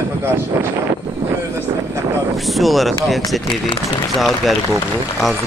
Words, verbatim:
Xüsusi olaraq Reaksiya T V üçün Zaur Qəriboğlu, Arzu